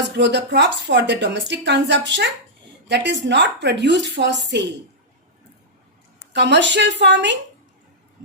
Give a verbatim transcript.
grow the crops for their domestic consumption, that is not produced for sale. Commercial farming,